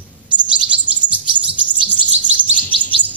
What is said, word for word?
(no speech)